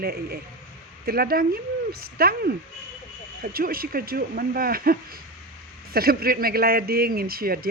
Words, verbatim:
le e tiladangim stang kaju si kaju man ba celebrate meglaya ding in sia